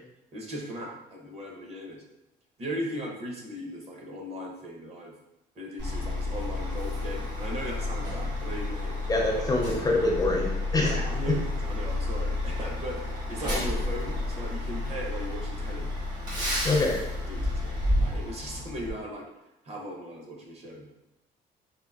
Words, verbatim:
It's just come out, and whatever the game is. The only thing I've recently, there's like an online thing that I've been addicted to, is like this online golf game. And I know that sounds bad, but they, yeah, that sounds incredibly boring. Yeah, I know, I know, I'm sorry. But it's like on your phone, it's like you can pay it while you're watching telly. Okay. It was just something that I like have on when I was watching a show.